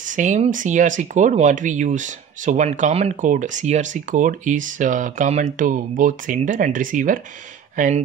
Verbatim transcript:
same C R C code what we use. So one common code, C R C code is uh, common to both sender and receiver, and